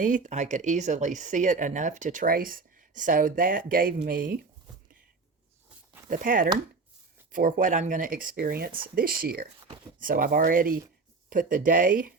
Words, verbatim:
I could easily see it enough to trace. So that gave me the pattern for what I'm going to experience this year. So I've already put the day